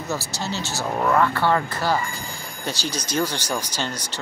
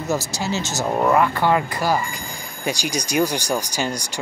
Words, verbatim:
Loves ten inches of rock hard cock that she just deals herself ten